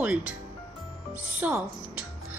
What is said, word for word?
cold, soft,